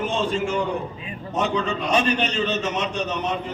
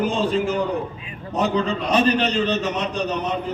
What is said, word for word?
ಮನಮೋಹನ್ ಸಿಂಗ್ ಅವರು ಮಾಡಿಕೊಟ್ಟು ಆ ದಿನ ಮಾಡ್ತಾ ಮಾಡ್ತಾ